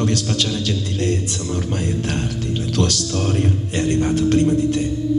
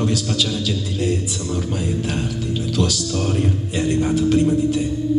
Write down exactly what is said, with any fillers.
Provi a spacciare gentilezza, ma ormai è tardi. La tua storia è arrivata prima di te.